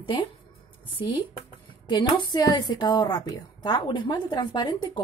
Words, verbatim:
¿Sí? Que no sea de secado rápido, ¿tá? Un esmalte transparente con